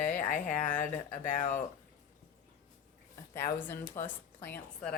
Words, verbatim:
I had about a thousand plus plants that I